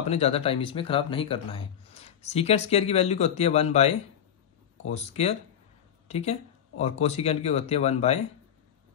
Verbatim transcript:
आपने ज़्यादा टाइम इसमें ख़राब नहीं करना है। सीकेंड स्क्वायर की वैल्यू क्या होती है वन बाय कोस स्क्वायर, ठीक है, और कोसिकेंड की होती है वन बाय